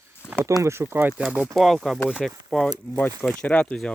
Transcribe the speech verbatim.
Потім ви шукаєте або палку, або ось як батько очерет узяв.